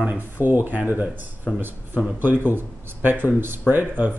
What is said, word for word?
running four candidates from a, from a political spectrum spread of